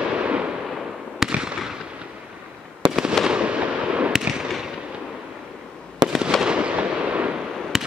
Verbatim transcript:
(no speech)